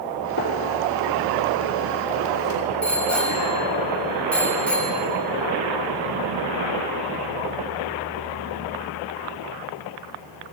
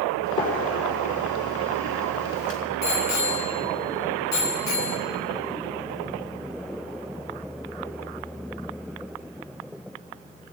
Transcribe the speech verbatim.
(no speech)